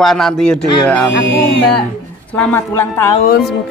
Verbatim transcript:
nanti ya. Aku Mbak, selamat ulang tahun.